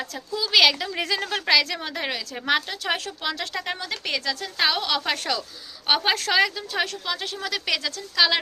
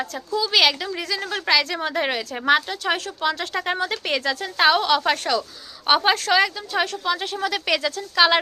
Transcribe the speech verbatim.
আচ্ছা খুবই একদম রিজনেবল প্রাইসের মধ্যে রয়েছে, মাত্র ছয়শো পঞ্চাশ টাকার মধ্যে পেয়ে যাচ্ছেন, তাও অফার সহ। অফার সহ একদম ছয়শো পঞ্চাশের মধ্যে পেয়ে যাচ্ছেন। কালার